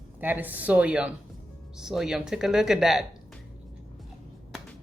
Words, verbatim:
That is so yum. So yum. Take a look at that.